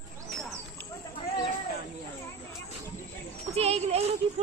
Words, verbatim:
এইগুলো এইগুলো কি